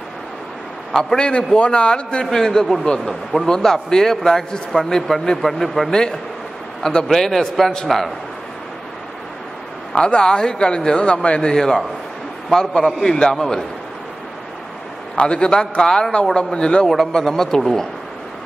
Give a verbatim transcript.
அப்படியே நீ போனாலும் திருப்பி இங்கே கொண்டு வந்துடணும். கொண்டு வந்து அப்படியே ப்ராக்டிஸ் பண்ணி பண்ணி பண்ணி பண்ணி அந்த பிரெயின் எக்ஸ்பேன்ஷன் ஆகணும். அது ஆகி கழிஞ்சது நம்ம என்ன செய்யலாம், மறுபரப்பு இல்லாமல் வருது. அதுக்கு தான் காரண உடம்புன்னு சொல்லி உடம்பை நம்ம தொடுவோம்.